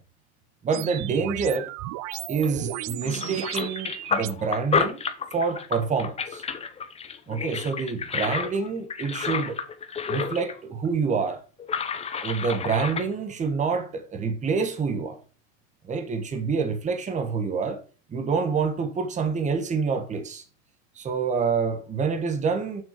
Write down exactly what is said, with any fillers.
But the danger is mistaking the branding for performance. Okay, so the branding, it should reflect who you are. The branding should not replace who you are, right? It should be a reflection of who you are. You don't want to put something else in your place. So uh, when it is done